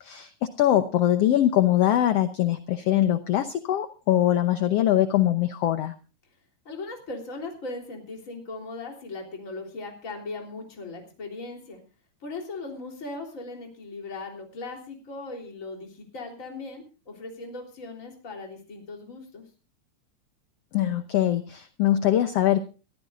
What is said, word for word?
¿Esto podría incomodar a quienes prefieren lo clásico o la mayoría lo ve como mejora? Algunas personas pueden sentirse incómodas si la tecnología cambia mucho la experiencia. Por eso los museos suelen equilibrar lo clásico y lo digital también, ofreciendo opciones para distintos gustos. Ah, ok, me gustaría saber